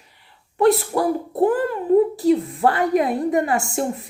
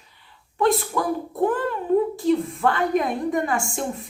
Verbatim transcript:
Pois quando, como que vai ainda nascer um filho?